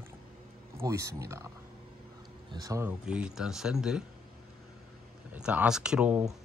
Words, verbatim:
있습니다. 그래서 여기 일단 샌드, 일단 아스키로